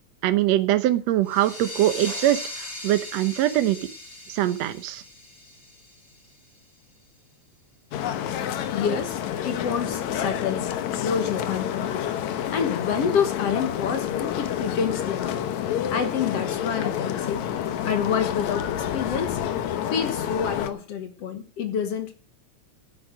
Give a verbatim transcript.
I mean, it doesn't know how to coexist with uncertainty sometimes. Yes, it wants subtle, closure control. And when those aren't possible, it pretends they are. I think that's why I toxic advice without experience feels so right after a point. It doesn't